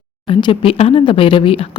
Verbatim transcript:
అని చెప్పి ఆనంద భైరవి